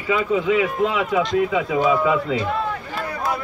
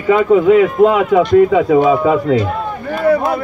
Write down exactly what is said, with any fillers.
Kako Zez plaća, pitat ćemo vas kasnije.